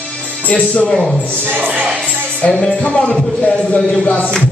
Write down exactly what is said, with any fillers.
It's the voice. Amen. Come on and put your hands together. Give God some